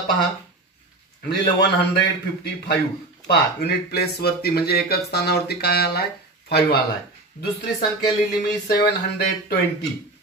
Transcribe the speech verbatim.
पहा लिहिलं one hundred fifty five पहा युनिट प्लेस वरती म्हणजे एकक स्थानावरती काय आलाय फाईव्ह आलाय. दुसरी संख्या लिहिली मी सेवन हंड्रेड ट्वेंटी